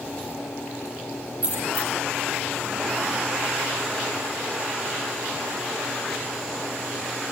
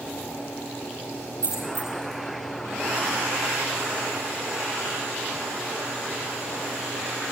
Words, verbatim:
(no speech)